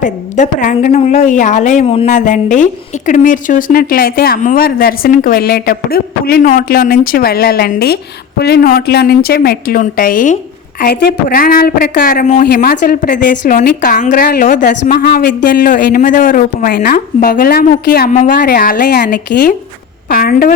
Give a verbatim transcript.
పెద్ద ప్రాంగణంలో ఈ ఆలయం ఉన్నదండి. ఇక్కడ మీరు చూసినట్లయితే అమ్మవారి దర్శనంకి వెళ్ళేటప్పుడు పులి నోట్లో నుంచి వెళ్ళాలండి. పులి నోట్లో నుంచే మెట్లు ఉంటాయి. అయితే పురాణాల ప్రకారము హిమాచల్ ప్రదేశ్లోని కాంగ్రాలో దశమహావిద్యల్లో ఎనిమిదవ రూపమైన బగలాముఖి అమ్మవారి ఆలయానికి పాండవులు